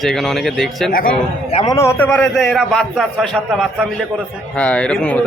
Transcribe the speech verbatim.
যেখানে অনেকে দেখছেন, এমনও হতে পারে যে এরা বাচ্চা ছয় সাতটা বাচ্চা মিলে করেছে। হ্যাঁ, এরকম